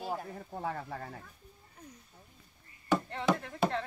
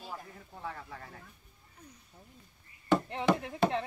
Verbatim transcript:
কলা গাছ লাগায় নাই